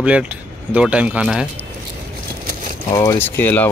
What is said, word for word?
plate दो time खाना है और इसके अलावा